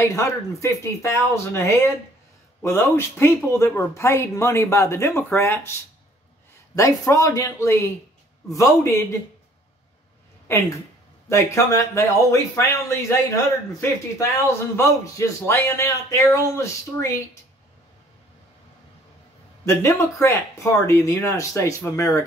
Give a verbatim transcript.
eight hundred fifty thousand dollars a head. Well, those people that were paid money by the Democrats, they fraudulently voted, and they come out and they, oh, we found these eight hundred fifty thousand votes just laying out there on the street. The Democrat Party in the United States of America